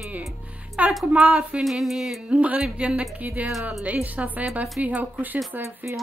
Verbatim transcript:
راكم عارفين يعني المغرب ديالنا كي داير العيشه صعيبه فيها وكلشي صعيب فيها.